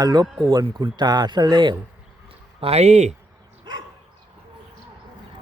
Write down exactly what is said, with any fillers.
รบกวนคุณตาซะแล้วไป